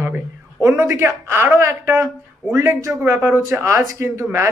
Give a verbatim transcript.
হবে। অন্যদিকে আরও একটা উল্লেখযোগ্য ব্যাপার হচ্ছে আজ কিন্তু ম্যাচ